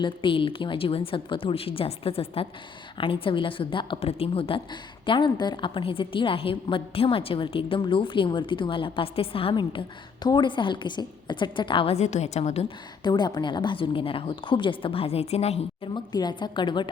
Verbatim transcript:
तेल किंवा जीवनसत्व थोडीशी जास्तच असतात आणि चवीलासुद्धा अप्रतिम होतात। त्यानंतर आपण हे जे तीळ आहे मध्यम आचेवरती एकदम लो फ्लेमवरती तुम्हाला पाच ते सहा मिनटं थोडेसे हलकेसे चटचट आवाज येतो ह्याच्यामधून तेवढे आपण याला भाजून घेणार आहोत, खूप जास्त भाजायचे नाही, तर मग तिळाचा कडवट